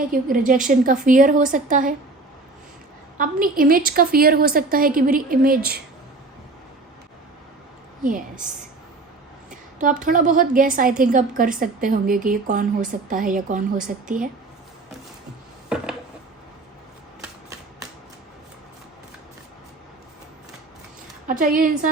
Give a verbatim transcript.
क्योंकि रिजेक्शन का फियर हो सकता है, अपनी इमेज का फियर हो सकता है कि मेरी इमेज, यस तो आप थोड़ा बहुत गैस आई थिंक अब कर सकते होंगे कि ये कौन हो सकता है या कौन हो सकती है। अच्छा, ये इंसान